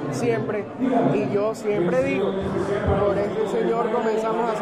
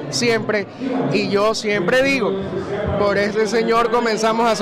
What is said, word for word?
siempre, y yo siempre digo, por ese señor comenzamos a